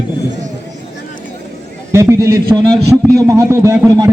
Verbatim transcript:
ক্যাপিটালের সোনার সুপ্রিয় মাহাতো দয়া করে মাঠে